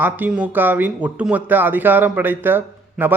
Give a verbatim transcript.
அதிமுகவின் ஒட்டுமொத்த அதிகாரம் படைத்த நபர்